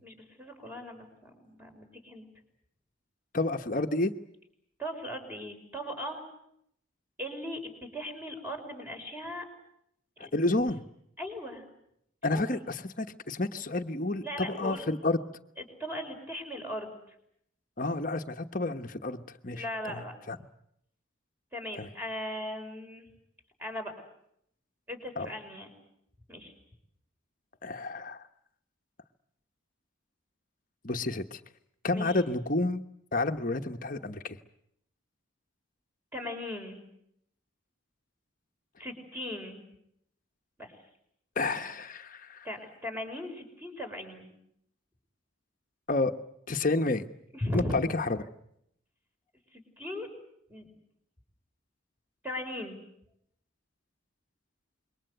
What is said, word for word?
مش بسبيسيفيك والله، انا بس ب- بديك هنت. طبقة في الأرض إيه؟ طبقة في الارض ايه؟ طبقة اللي بتحمي الارض من اشعة. الأوزون. ايوه. أنا بس. فاكر أصلا سمعت سمعت السؤال بيقول لا لا، طبقة في بقول الأرض. الطبقة اللي بتحمي الارض. أه لا، أنا سمعتها الطبقة اللي في الأرض. ماشي لا لا تمام لا. فعلا. تمام. تمام. أم... انا بقى، انت أه تسألني يعني. ماشي. بص يا ستي، كم عدد ماشي. نجوم في علم الولايات المتحدة الأمريكية؟ تمانين. ستين. بس. ت- تمانين، ستين، سبعين. أه تسعين مية. نط عليك الحرامي. ستين. تمانين.